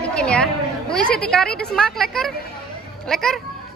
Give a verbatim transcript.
Bikin ya. Hoe is het, Ikari? De smaak lekker? Lekker?